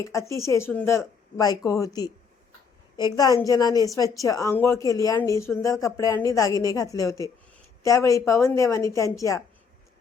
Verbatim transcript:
एक अतिशय सुंदर बायको होती. एकदा अंजनाने स्वच्छ आंघोळ केली आणि सुंदर कपडे आणि दागिने घातले होते. त्यावेळी पवनदेवाने त्यांच्या